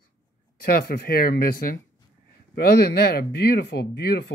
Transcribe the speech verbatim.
tuft of hair missing. But other than that, a beautiful, beautiful